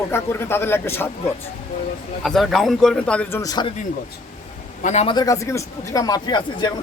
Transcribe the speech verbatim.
পোকা করবেন তাদের লাগবে সাত গজ, আর যারা গাউন করবেন তাদের জন্য সাড়ে তিন গজ। মানে আমাদের কাছে কিন্তু প্রতিটা মাপি আছে, যে